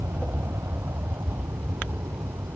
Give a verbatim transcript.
(no speech)